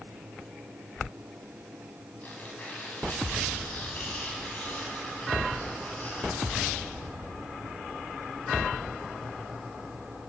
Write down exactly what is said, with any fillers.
(no speech)